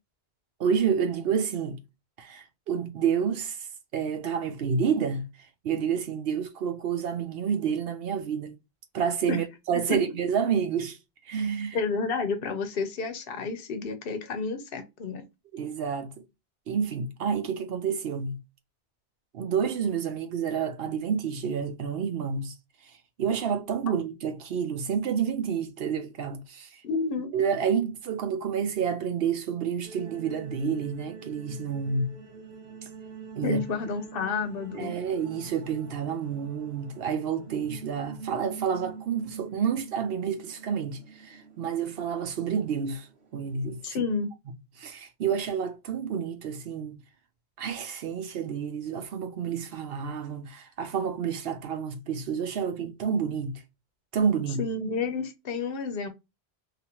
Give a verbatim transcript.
Hoje eu digo assim, o Deus, é, eu tava meio perdida, e eu digo assim, Deus colocou os amiguinhos dele na minha vida, para ser meu, para serem meus amigos. É verdade, para você se achar e seguir aquele caminho certo, né? Exato. Enfim, aí o que que aconteceu? Dois dos meus amigos eram adventistas, eram eram irmãos. E eu achava tão bonito aquilo, sempre adventistas eu ficava. Uhum. Aí foi quando eu comecei a aprender sobre o estilo de vida deles, né? Que eles não. Eles Eles guardam o sábado. É isso, eu perguntava muito. Aí voltei a estudar. Fala, eu falava com, so- não estudar a Bíblia especificamente, mas eu falava sobre Deus com eles. Eu sempre- Sim, E eu achava tão bonito assim a essência deles, a forma como eles falavam, a forma como eles tratavam as pessoas. Eu achava aquilo tão bonito, tão bonito. sim, eles têm um exemplo.